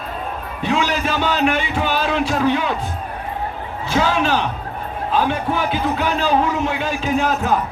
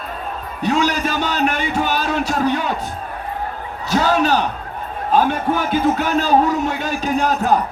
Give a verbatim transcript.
Yule jamaa anaitwa Aaron Cheruiyot jana amekuwa akitukana Uhuru Muigai Kenyatta.